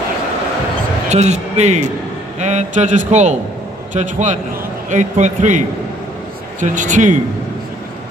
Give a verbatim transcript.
Judges three and judges call. Judge one, eight point three. Judge two,